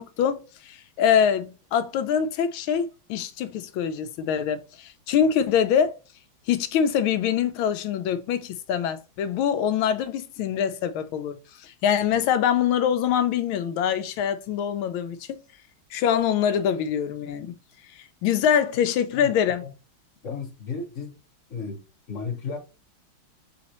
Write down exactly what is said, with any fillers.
yoktu. Ee, atladığın tek şey işçi psikolojisi dedi. Çünkü dedi hiç kimse birbirinin taşını dökmek istemez ve bu onlarda bir sinire sebep olur. Yani mesela ben bunları o zaman bilmiyordum, daha iş hayatında olmadığım için. Şu an onları da biliyorum yani. Güzel, teşekkür ederim. Yalnız bir, bir e, manipüla